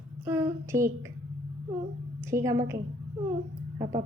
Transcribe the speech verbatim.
ঠিক ঠিক আমাকে